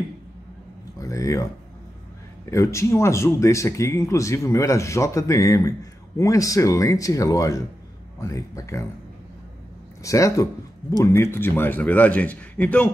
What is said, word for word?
Olha aí, ó. Eu tinha um azul desse aqui, inclusive o meu era J D M. Um excelente relógio. Olha aí, que bacana. Certo? Bonito demais, na verdade, gente. Então,